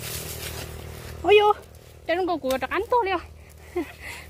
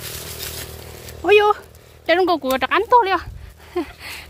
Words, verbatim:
Ôi dồi, đây nó có của trạc ăn to liền.